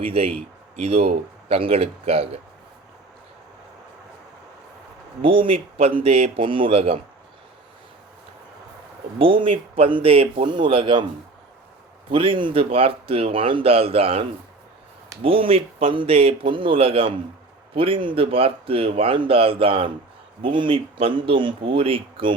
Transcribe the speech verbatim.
விதை இதோ தங்களுக்காக. பூமி பந்தே பொன்னுலகம். பூமி பந்தே பொன்னுலகம் புரிந்து பார்த்து வாழ்ந்தால்தான் பூமி பந்தே பொன்னுலகம் புரிந்து பார்த்து வாழ்ந்தால்தான் பூமி பந்தும் பூரிக்கும்